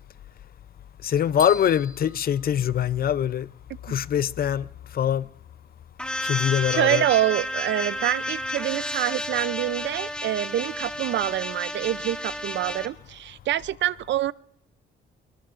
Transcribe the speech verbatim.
Senin var mı öyle bir te- şey tecrüben ya, böyle kuş besleyen falan, kediyle beraber? Şöyle ol, e, ben ilk kedimi sahiplendiğimde e, benim kaplumbağalarım vardı, evcil kaplumbağalarım. Gerçekten